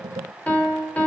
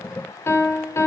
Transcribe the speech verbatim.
(no speech)